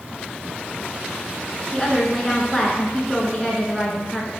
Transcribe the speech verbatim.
The others lay down flat and peeked over the edge of the rising current.